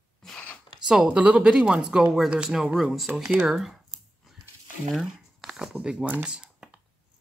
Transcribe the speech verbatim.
So the little bitty ones go where there's no room. So here, here, a couple big ones.